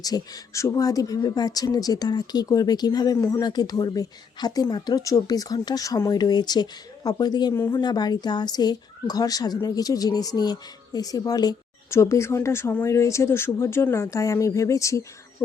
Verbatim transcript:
শুভ আদি ভেবে পাচ্ছেন না যে তারা কী করবে, কিভাবে মোহনাকে ধরবে। হাতে মাত্র চব্বিশ ঘন্টার সময় রয়েছে। অপরদিকে মোহনা বাড়িতে আসে ঘর সাজানোর কিছু জিনিস নিয়ে। এসে বলে, চব্বিশ ঘন্টা সময় রয়েছে তো শুভর জন্য, তাই আমি ভেবেছি